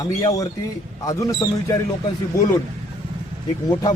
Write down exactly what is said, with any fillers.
आम्ही यावरती अजून समविचारी लोकांशी बोलून एक मोठा